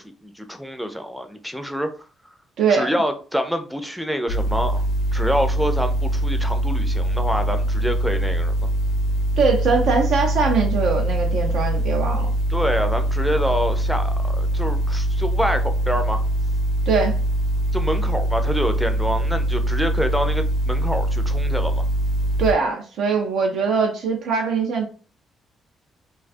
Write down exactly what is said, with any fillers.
你你去冲就行了。你平时只要咱们不去那个什么，只要说咱们不出去长途旅行的话，咱们直接可以那个什么。对，咱咱家下面就有那个电桩，你别忘了。对啊，咱们直接到下就是就外口边嘛。对。就门口嘛，它就有电桩，那你就直接可以到那个门口去充去了嘛。对啊，所以我觉得其实 plug-in 线